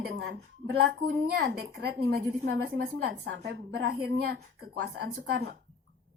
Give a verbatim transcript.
dengan berlakunya Dekret lima Juli seribu sembilan ratus lima puluh sembilan sampai berakhirnya kekuasaan Soekarno.